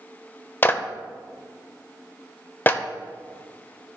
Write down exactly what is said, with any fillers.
(no speech)